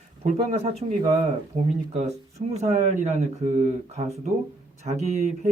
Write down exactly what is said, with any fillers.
볼빨간 사춘기가 봄이니까 스무 살이라는 그 가수도 자기